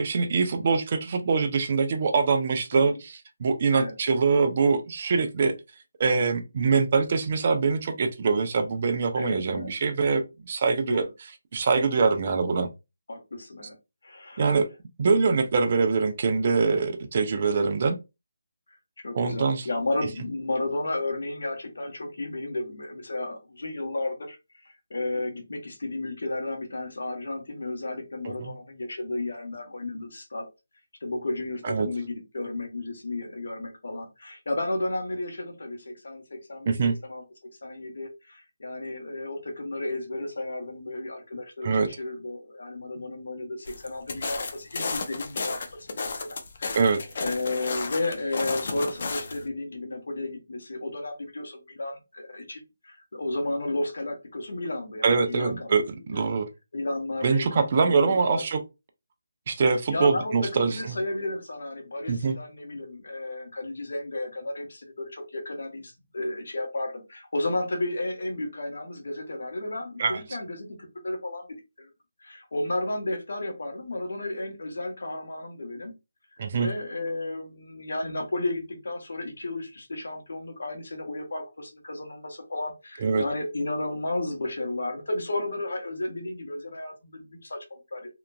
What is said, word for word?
Şimdi iyi futbolcu, kötü futbolcu dışındaki bu adanmışlığı, bu Evet. inatçılığı, bu sürekli, eee, mentalitesi mesela beni çok etkiliyor. Mesela bu benim Evet, yapamayacağım bir evet. şey ve saygı duya saygı duyarım yani buna. Haklısın, evet. Yani böyle örnekler verebilirim kendi tecrübelerimden. Çok güzel. Ondan s Ya, Hı Mara hı. Maradona örneğin gerçekten çok iyi. Benim de me mesela uzun yıllardır, eee, gitmek istediğim ülkelerden bir tanesi Arjantin ve özellikle Hı hı. Maradona'nın yaşadığı yerler, oynadığı stat, işte Boca Juniors takımını Evet. gidip görmek, müzesini, eee, görmek falan. Ya, ben o dönemleri yaşadım tabii. seksen seksen Hı beş hı. seksen altı seksen yedi yani, eee, o takımları ezbere sayardım. Böyle arkadaşlarım Evet. şaşırırdı. Yani Maradona'nın oynadığı seksen altı Dünya Kupası ilk izlediğim Dünya Kupası'ydı mesela. Evet. Eee, ve, eee, sonrasında, işte, dediğin gibi Napoli'ye gitmesi, o dönemde biliyorsun Milan, eee, için o zamanın Los Galacticos'u Milan'dı, yani Evet, evet. Milan Ö kalmıştı. doğru. Milanlar Ben çok meşhurdu hatırlamıyorum ama az Inter'le. çok, işte, Ya, ben futbol o takımı bile nostaljisini sayabilirim sana, hani, Hı hı. Barissi'den ne bileyim, eee, kaleci Zenga'ya kadar hepsini böyle çok yakın, hani, is eee, şey yapardım. O zaman tabii en en büyük kaynağımız gazetelerdi ve ben Evet. çocukken gazete küpürleri falan biriktirirdim. Onlardan defter yapardım. Maradona en özel kahramanımdı benim. Hı Ve, hı. emm, yani, Napoli'ye gittikten sonra iki yıl üst üste şampiyonluk, aynı sene UEFA Kupası'nın kazanılması falan, Evet. yani, inanılmaz başarılardı. Tabii sonraları hay özel dediğin gibi özel hayatında büyük saçmalıklar